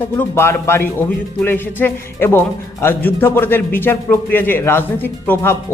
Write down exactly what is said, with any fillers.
গুলো বারবারই অভিযোগ তুলে এসেছে এবং যুদ্ধাপরাধের বিচার প্রক্রিয়া যে রাজনৈতিক প্রভাব